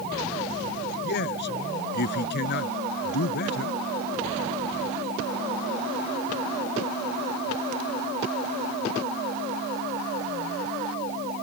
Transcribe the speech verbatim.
Yes, if he cannot do better.